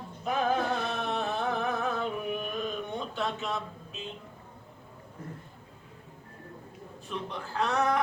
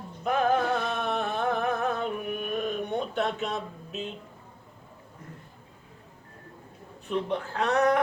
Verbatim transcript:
المتكبر سبحان